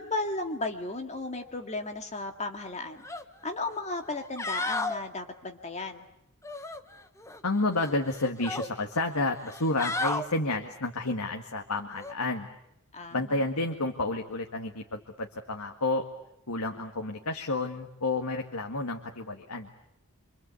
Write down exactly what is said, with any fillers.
Normal lang ba yun o may problema na sa pamahalaan? Ano ang mga palatandaan na dapat bantayan? Ang mabagal na serbisyo sa kalsada at basura ay senyales ng kahinaan sa pamahalaan. Ah, Bantayan din kung paulit-ulit ang hindi pagtupad sa pangako, kulang ang komunikasyon, o may reklamo ng katiwalian.